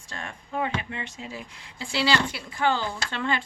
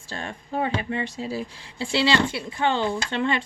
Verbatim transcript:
stuff. Lord have mercy, I do. And see, now it's getting cold, so I'm going to have